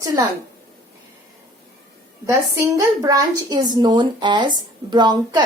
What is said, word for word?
to lung. The single branch is known as bronchus.